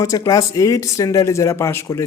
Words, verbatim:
হচ্ছে class eight স্ট্যান্ডার্ডে যারা pass করে